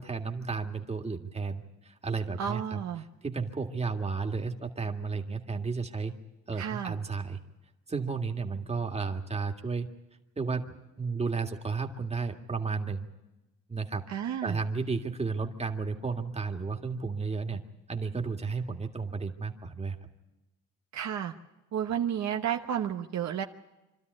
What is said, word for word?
แทนน้ำตาลเป็นตัวอื่นแทน อะไรแบบอ้เนี้ยครับ อ ที่เป็นพวกยาหวานหรือ Aspartame อะไรอย่างเงี้ย แทนที่จะใช้ เอ่อ คน่้ำตาละ ทราย ซึ่งพวกนี้เนี่ยมันก็ อ่า จะช่วย เรียกว่า อืม ดูแลสุขภาพคุณได้ประมาณหนึ่งนะครับ อแต่ทา างที่ดีก็คือลดการบริโภคน้ำตาล หรือว่าเครื่องปรุงเยอะ ๆ เนี่ย อันนี้ก็ดูจะให้ผลได้ตรงประเด็นมากกว่าด้วยครับ ค่ะ โอ้โฮ วันนี้ได้ความรู้เยอะเลย